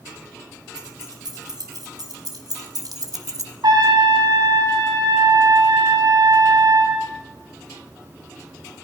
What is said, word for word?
(no speech)